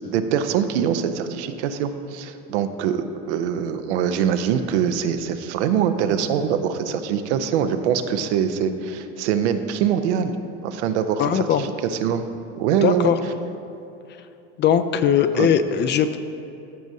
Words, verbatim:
des personnes qui ont cette certification. Donc, euh, euh, on- j'imagine que c'est c'est vraiment intéressant d'avoir cette certification. Je pense que c'est c'est c'est même primordial afin d'avoir cette Ah bon, certification. Ouais, ouais, ouais. d'accord. Donc, euh, Ouais. et je